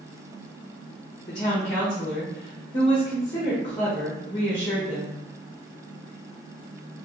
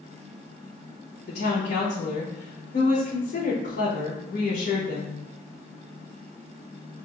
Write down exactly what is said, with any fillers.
The town councillor, who was considered clever, reassured them.